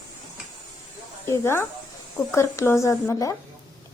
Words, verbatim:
ಈಗ cooker close ಆದಮೇಲೆ